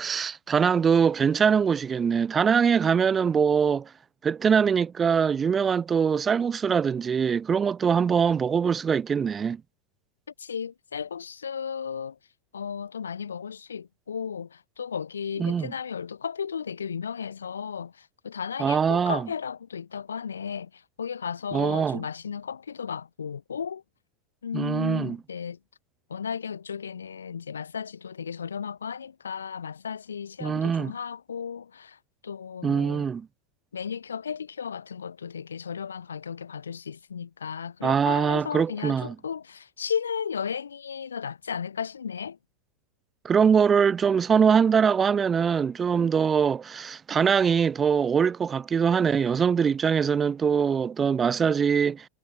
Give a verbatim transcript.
다낭도 괜찮은 곳이겠네. 다낭에 가면은 뭐 베트남이니까 유명한 또 쌀국수라든지 그런 것도 한번 먹어볼 수가 있겠네. 그치. 쌀국수 어, 도 많이 먹을 수 있고 또 거기 음. 베트남이 얼도 커피도 되게 유명해서 그 다낭에 아, 콩카페라고 또 있다고 하네. 거기 가서 좀 어, 맛있는 커피도 맛보고 음, 음, 이제 워낙에 그쪽에는 이제 마사지도 되게 저렴하고 하니까 마사지 체험도 좀 음, 하고 또 예, 음. 매니큐어, 페디큐어 같은 것도 되게 저렴한 가격에 받을 수 있으니까 그런 거 아, 하면서 그냥 그렇구나. 조금 쉬는 여행이 더 낫지 않을까 싶네. 그런 거를 좀 선호한다라고 하면은 좀 더 다낭이 더 어울릴 것 같기도 하네. 여성들 입장에서는 또 어떤 마사지